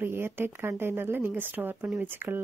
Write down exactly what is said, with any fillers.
ஒரு ஏர்டைட் கண்டெய்னர்ல நீங்க ஸ்டோர் பண்ணி வச்சுக்கலாம்.